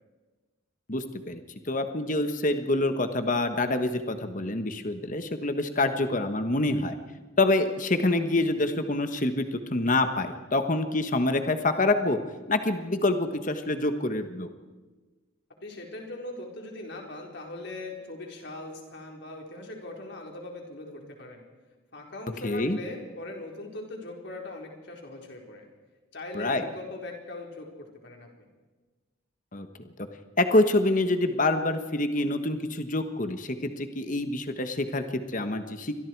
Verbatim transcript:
বুঝতে পেরেছি। তো আপনি যে ওয়েবসাইট গুলোর কথা বা ডাটাবেজের কথা বললেন বিশ্ববিদ্যালয়ে, সেগুলো বেশ কার্যকর আমার মনেই হয়। তবে সেখানে গিয়ে যদি আসলে কোনো শিল্পীর তথ্য না পাই, তখন কি সময়রেখায় ফাঁকা রাখবো? নাকি বিকল্প কিছু আসলে যোগ করে দেব? আপনি সেটার জন্য তথ্য যদি না পান তাহলে ছবির সাল, স্থান বা ঐতিহাসিক ঘটনা আলাদাভাবে তুলে ধরতে পারেন। ফাঁকা অংশ ওকে, রাখলে পরে নতুন তথ্য যোগ করাটা অনেকটা সহজ হয়ে পড়ে। চাইলে রাইট। বিকল্প ব্যাখ্যাও যোগ করতে পারেন আপনি। ওকে। তো একই ছবি নিয়ে যদি বারবার ফিরে গিয়ে নতুন কিছু যোগ করি, সেক্ষেত্রে কি এই বিষয়টা শেখার ক্ষেত্রে আমার যে শিক